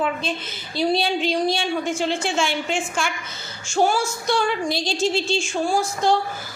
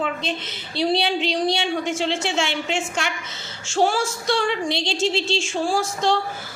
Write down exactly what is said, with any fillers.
মর্গে union reunion হতে চলেছে দ্য এমপ্রেস কাট। সমস্ত নেগেটিভিটি, সমস্ত